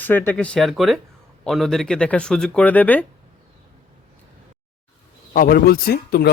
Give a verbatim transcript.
এটাকে শেয়ার করে অন্যদেরকে দেখার সুযোগ করে দেবে। আবার বলছি, তোমরা